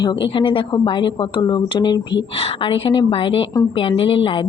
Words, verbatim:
হোক, এখানে দেখো বাইরে কত লোকজনের ভিড়, আর এখানে বাইরে প্যান্ডেলের লাইট